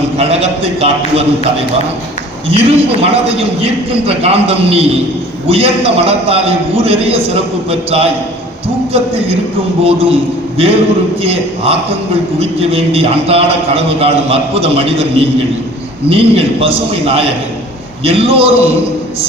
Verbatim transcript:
கடகத்தை காட்டுவது தலைவா, இரும்பு மனதையும் ஈர்க்கின்ற காந்தம் நீ, உயர்ந்த மனத்தாலே ஊரறிய சிறப்பு பெற்றாய். தூக்கத்தில் இருக்கும் போதும் வேலூருக்கே ஆக்கங்கள் குவிக்க வேண்டி அன்றாட கனவு காணும் அற்புத மனிதர் நீங்கள். நீங்கள் பசுமை நாயகர். எல்லோரும்